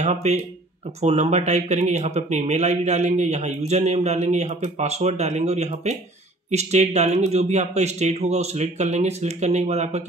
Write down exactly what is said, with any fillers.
यहाँ पे phone number type करेंगे, यहाँ पे अपनी ईमेल आईडी डालेंगे, यहाँ यूज़र नेम डालेंगे, यहाँ पे पासवर्ड डालेंगे और यहाँ पे स्टेट डालेंगे। जो भी आपका स्टेट होगा वो सिलेक्ट कर लेंगे। सिलेक्ट करने के बाद आपका